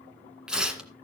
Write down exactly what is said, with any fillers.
(no speech)